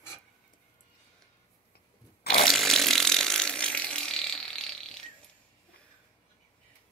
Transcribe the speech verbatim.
(no speech)